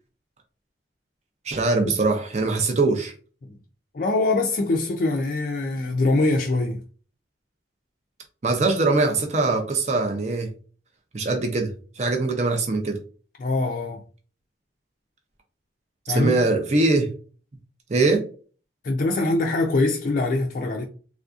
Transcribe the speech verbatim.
مش عارف بصراحة يعني ما حسيتوش. لا هو بس قصته يعني ايه درامية شوية. ما حسيتهاش درامية، حسيتها قصة يعني ايه، مش قد كده، في حاجات ممكن تعمل احسن من كده. اه اه. يعني سمعت في ايه. انت مثلا عندك حاجة كويسة تقول لي عليها اتفرج عليها؟